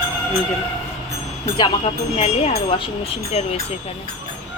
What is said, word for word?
জামা কাপড় মেলে আর ওয়াশিং মেশিনটা রয়েছে এখানে।